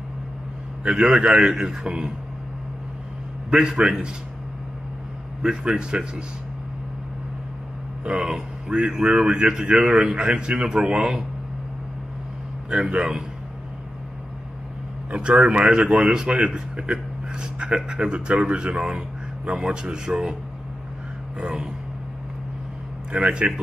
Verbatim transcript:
And the other guy is from Big Springs, Big Springs, Texas. Uh, we, we we get together, and I hadn't seen them for a while. And um, I'm sorry, my eyes are going this way. I have the television on, and I'm watching the show. Um, and I can't